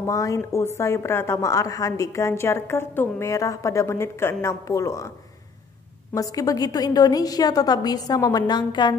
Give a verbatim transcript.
Pemain usai Pratama Arhan diganjar kartu merah pada menit ke enam puluh. Meski begitu, Indonesia tetap bisa memenangkan